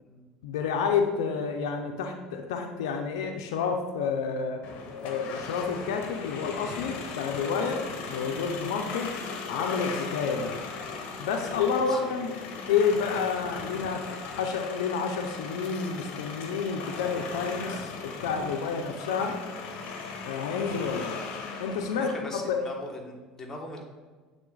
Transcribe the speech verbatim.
برعاية آه، يعني تحت تحت يعني ايه اشراف آه، آه، اشراف الكاتب اللي هو الاصلي بتاع الرواية اللي هو جورج مارتن، عمل الحكاية دي. بس الله اعلم ايه بقى، لنا عشر لنا عشر سنين مستنيين الكتاب الخامس بتاع الرواية نفسها آه، هينزل ولا لا. انت سمعت بس قبل دماغهم دماغهم